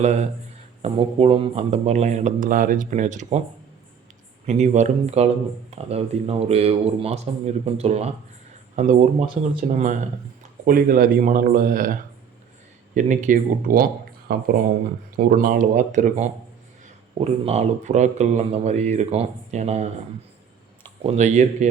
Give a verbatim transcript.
முக்கூடம் அந்த மாதிரிலாம் இடம்லாம் அரேஞ்ச் பண்ணி வச்சுருக்கோம். இனி வரும் காலம், அதாவது இன்னும் ஒரு ஒரு மாதம் இருக்குன்னு சொல்லலாம். அந்த ஒரு மாதம் கழிச்சு நம்ம கோழிகள் அதிகமான அளவில் எண்ணிக்கையை கூட்டுவோம். அப்புறம் ஒரு நாலு வாத்து இருக்கும், ஒரு நாலு புறாக்கள் அந்த மாதிரி இருக்கும். ஏன்னா கொஞ்சம் இயற்கை